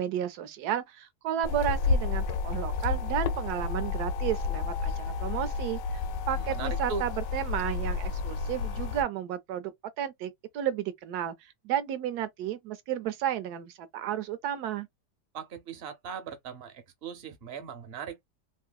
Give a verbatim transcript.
Media sosial, kolaborasi dengan tokoh lokal, dan pengalaman gratis lewat acara promosi. Hmm, Paket menarik tuh. wisata bertema yang eksklusif juga membuat produk otentik itu lebih dikenal dan diminati meski bersaing dengan wisata arus utama. Paket wisata bertema eksklusif memang menarik.